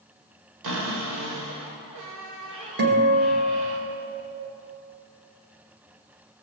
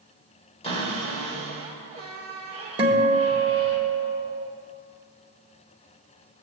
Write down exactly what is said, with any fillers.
(no speech)